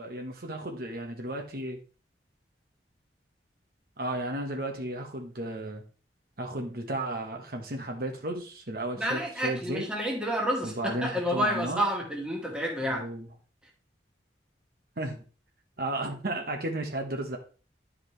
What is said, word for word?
يعني المفروض هاخد يعني دلوقتي. اه يعني انا دلوقتي هاخد آه، هاخد بتاع خمسين حباية رز الأول، ده شوية هنعيد شوية اكل مش زيت هنعيد بقى الرز. وبعدين الموضوع أحطهم على يبقى النار. صعب في ان انت تعده يعني. و... اه اكيد مش هعد رز.